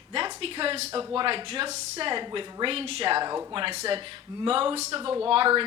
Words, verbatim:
That's because of what I just said with rain shadow when I said most of the water in